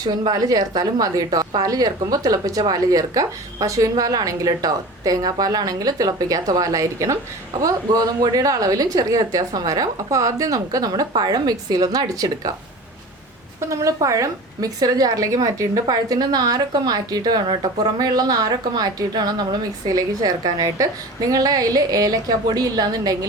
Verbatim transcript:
പശുവിൻ പാല് ചേർത്താലും മതി കേട്ടോ. പാല് ചേർക്കുമ്പോൾ തിളപ്പിച്ച പാല് ചേർക്കുക. പശുവിൻ പാലാണെങ്കിൽ കേട്ടോ, തേങ്ങാപ്പാലാണെങ്കിൽ തിളപ്പിക്കാത്ത പാലായിരിക്കണം. അപ്പോൾ ഗോതമ്പ് പൊടിയുടെ അളവിലും ചെറിയ വ്യത്യാസം വരാം. അപ്പോൾ ആദ്യം നമുക്ക് നമ്മുടെ പഴം മിക്സിയിലൊന്ന് അടിച്ചെടുക്കാം. അപ്പോൾ നമ്മൾ പഴം മിക്സിയുടെ ജാറിലേക്ക് മാറ്റിയിട്ടുണ്ട്. പഴത്തിൻ്റെ നാരൊക്കെ മാറ്റിയിട്ട് വേണം കേട്ടോ, പുറമേയുള്ള നാരൊക്കെ മാറ്റിയിട്ട് വേണം നമ്മൾ മിക്സിയിലേക്ക് ചേർക്കാനായിട്ട്. നിങ്ങളുടെ കയ്യിൽ ഏലക്കാപ്പൊടി ഇല്ലാന്നുണ്ടെങ്കിൽ